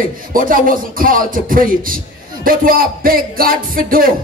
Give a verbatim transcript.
but I wasn't called to preach. But what I beg God for do,